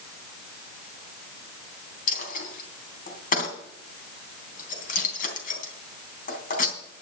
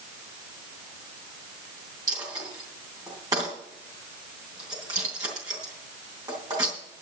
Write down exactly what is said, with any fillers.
(no speech)